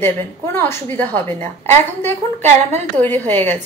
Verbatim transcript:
দেবেন, কোনো অসুবিধা হবে না। এখন দেখুন ক্যারামেল তৈরি হয়ে গেছে।